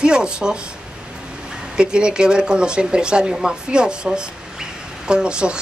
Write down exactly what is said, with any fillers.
mafiosos, que tiene que ver con los empresarios mafiosos, con los